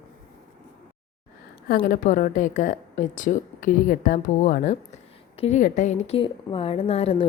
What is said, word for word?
അങ്ങനെ പൊറോട്ടയൊക്കെ വെച്ചു കിഴി കെട്ടാൻ പോവുകയാണ്. കിഴി കെട്ടാൻ എനിക്ക് വാഴനാരൊന്നും